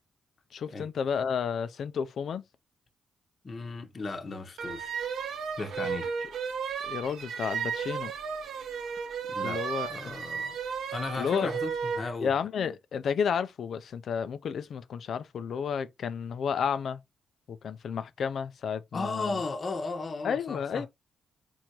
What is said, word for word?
شفت ايه. انت بقى سنت اوف وومن؟ مم. لا ده مشفتوش. بيحكي عن ايه؟ يا راجل بتاع الباتشينو. اللي لا هو آه. انا على اللي فكره هو حضرت معاه يا اقول. عم انت اكيد عارفه، بس انت ممكن الاسم ما تكونش عارفه. اللي هو كان هو اعمى وكان في المحكمة ساعة اه ما اه اه اه آه، صح ايوه ايوه. صح.